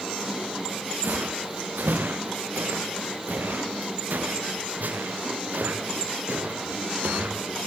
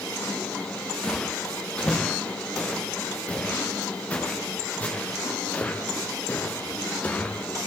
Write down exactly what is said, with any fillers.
(no speech)